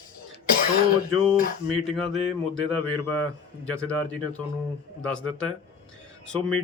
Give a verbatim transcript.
ਸੋ ਜੋ ਮੀਟਿੰਗਾਂ ਦੇ ਮੁੱਦੇ ਦਾ ਵੇਰਵਾ ਜਥੇਦਾਰ ਜੀ ਨੇ ਤੁਹਾਨੂੰ ਦੱਸ ਦਿੱਤਾ ਹੈ। ਸੋ